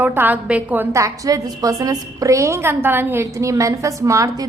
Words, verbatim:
Out ಆಗಬೇಕು ಅಂತ. Actually this person is praying ಅಂತ ನಾನು ಹೇಳ್ತೀನಿ, ಮ್ಯಾನಿಫೆಸ್ಟ್ ಮಾಡ್ತಿದ್ದಾರೆ.